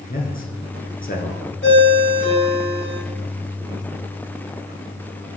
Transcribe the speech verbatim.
Yes. Say.